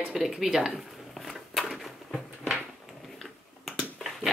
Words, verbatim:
but it could be done.